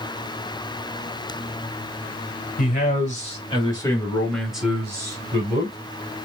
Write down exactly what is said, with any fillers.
He has, as they say in the romances, good looks.